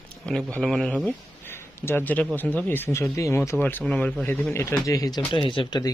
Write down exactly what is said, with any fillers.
অনেক ভালো মানের হবে। যার যেটা পছন্দ হবে স্ক্রিনশট দিয়ে ইমো অথবা হোয়াটসঅ্যাপ নাম্বারে পাঠিয়ে দেবেন। এটার যে হিজাবটা হিজাবটা